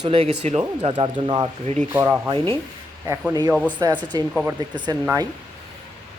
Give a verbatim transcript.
চলে গেছিল, যা যার জন্য আর রেডি করা হয়নি। এখন এই অবস্থায় আছে, চেইন কভার দেখতেছেন নাই।